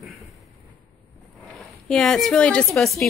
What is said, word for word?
Yeah, it's really just supposed to be